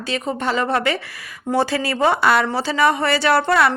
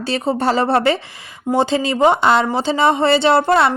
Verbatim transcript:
দিয়ে খুব ভালোভাবে মথে নিব। আর মথে নেওয়া হয়ে যাওয়ার পর আমি